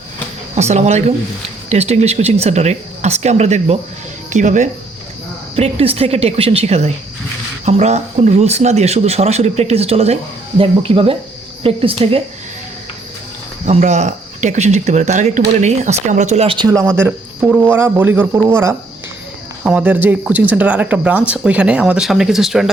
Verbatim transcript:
আসসালামু আলাইকুম। Test English coaching সেন্টারে আজকে আমরা দেখব কিভাবে প্র্যাকটিস থেকে টেক কোয়েশ্চেন শেখা যায়। আমরা কোনো রুলস না দিয়ে শুধু সরাসরি প্র্যাকটিসে চলে যাই, দেখব কিভাবে প্র্যাকটিস থেকে আমরা টেক কোয়েশ্চেন শিখতে পারি। তার আগে একটু বলে নিই, আজকে আমরা চলে আসছি হলো আমাদের পূর্বপাড়া বলিগড় পূর্বপাড়া আমাদের যে কোচিং সেন্টার আরেকটা ব্রাঞ্চ, ওইখানে আমাদের সামনে কিছু স্টুডেন্ট